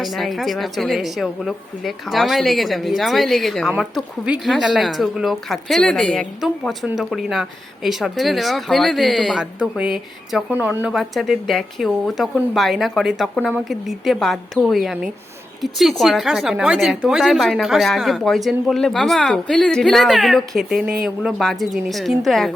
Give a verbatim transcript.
চলে এসে ওগুলো খুলে খাওয়া লেগে যাবে জামাই লেগে যাবে। আমার তো খুবই ঘৃণা লাগছে ওগুলো খাচ্ছে, আমি একদম পছন্দ করি না এইসব জিনিস খাওয়া, কিন্তু বাধ্য হয়ে যখন অন্য বাচ্চাদের দেখে ও তখন বায়না করে, তখন আমাকে দিতে বাধ্য হই আমি, কিছু করার থাকে না, মানে এতটাই বায়না করে। আগে পয়জন বললে বুঝতো যে না ওগুলো খেতে নেই, ওগুলো বাজে জিনিস, কিন্তু এখন